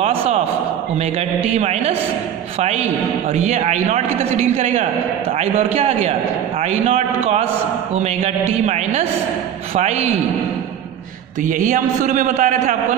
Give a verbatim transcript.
Cos of omega T minus five, और ये आई not की तरफ से डील करेगा तो आई बराबर क्या आ गया, आई not cos omega T minus five. तो यही हम शुरू में बता रहे थे आपको